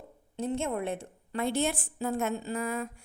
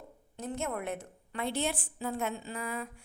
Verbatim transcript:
ನಿಮಗೆ ಒಳ್ಳೆಯದು. ಮೈ ಡಿಯರ್ಸ್, ನನಗೆ